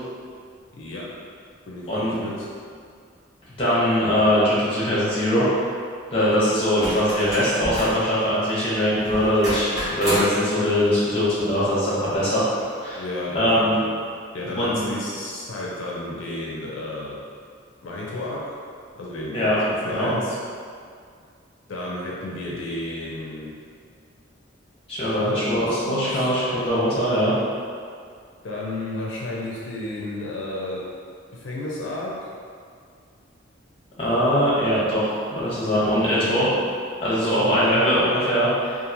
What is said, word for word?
Ja. Und dann äh, Jujutsu Kaisen Zero. Das ist so quasi der Rest außerhalb der Staffel, als ich in der würde. Ich würde jetzt nicht so eine Diskussion zu bedarf, das ist einfach besser. Ja, ähm, ja dann ist es halt dann den äh, Mahito-Arc, also den ja, genau. Dann hätten wir den Sure, Sure of Squash Couch oder runter, ja. Dann wahrscheinlich den äh, Gefängnis-Arc. Ah, ja, doch, würdest du sagen. Und Intro. Also so auf ein Level ungefähr.